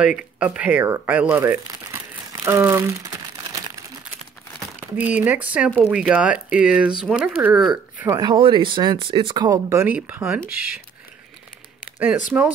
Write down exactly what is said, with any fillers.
like a pear. I love it. Um, the next sample we got is one of her holiday scents. It's called Bunny Punch. And it smells